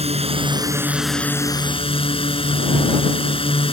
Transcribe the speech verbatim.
(no speech)